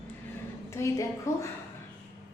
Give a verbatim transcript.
তো এই দেখো